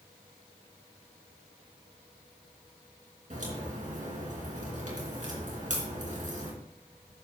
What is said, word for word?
(no speech)